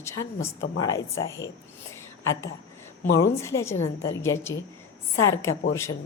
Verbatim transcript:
छान मस्त मळायचं आहे. आता मळून झाल्याच्या नंतर याचे सारख्या पोर्शन